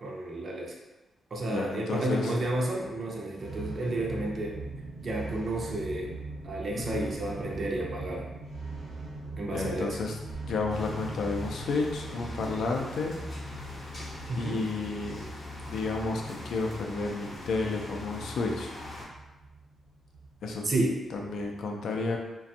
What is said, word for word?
con la Alexa. O sea, Ya, el panel de comandos de entonces, Amazon no se necesita. Entonces, él directamente ya conoce a Alexa y se va a aprender y apagar en ya, base a Alexa. entonces llevamos la cuenta de un switch, un parlante y digamos que quiero prender mi tele con un switch. Eso Sí, también contaría